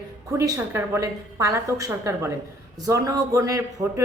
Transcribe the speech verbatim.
খুনি সরকার বলেন, পালাতক সরকার বলেন, জনগণের ভোটের